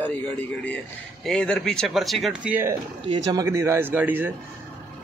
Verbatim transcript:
सारी गाड़ी खड़ी है। ये इधर पीछे पर्ची कटती है, ये चमक नहीं रहा इस गाड़ी से।